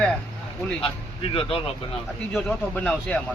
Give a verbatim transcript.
ત્રીજો ચોથો બનાવ ત્રીજો ચોથો બનાવ છે અમારો.